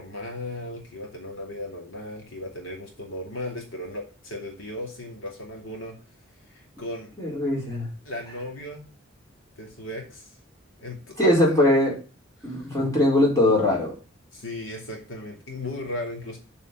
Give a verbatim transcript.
normal, que iba a tener una vida normal, que iba a tener gustos normales, pero no, se desvió sin razón alguna con la novia de su ex. Entonces, sí, ese fue, fue un triángulo todo raro. Sí, exactamente, y muy raro, incluso